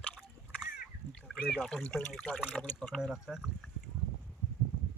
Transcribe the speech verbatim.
पकड़े जाता है, पकड़े रखता है।